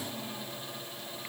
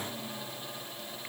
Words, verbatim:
(no speech)